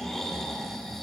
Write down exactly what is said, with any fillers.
(no speech)